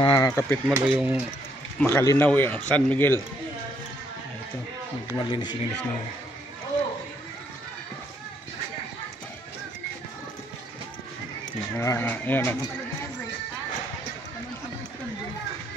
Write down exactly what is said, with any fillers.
Mga kapitmalo yung makalinaw yung San Miguel. Ito, malinis-linis na yun. Ayan, ayan.